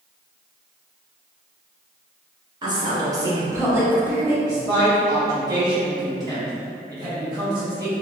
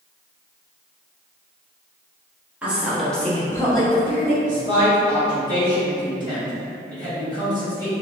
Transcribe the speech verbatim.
Despite occupation and contempt, it had become since eighteen